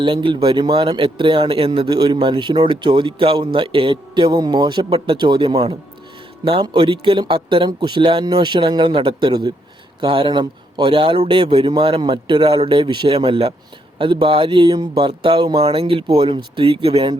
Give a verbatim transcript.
അല്ലെങ്കിൽ വരുമാനം എത്രയാണ് എന്നത് ഒരു മനുഷ്യനോട് ചോദിക്കാവുന്ന ഏറ്റവും മോശപ്പെട്ട ചോദ്യമാണ്. നാം ഒരിക്കലും അത്തരം കുശലാന്വേഷണങ്ങൾ നടത്തരുത്. കാരണം ഒരാളുടെ വരുമാനം മറ്റൊരാളുടെ വിഷയമല്ല. അത് ഭാര്യയും ഭർത്താവുമാണെങ്കിൽ പോലും സ്ത്രീക്ക് വേണ്ട